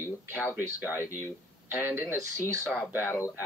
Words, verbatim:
Calgary Skyview, and in the seesaw battle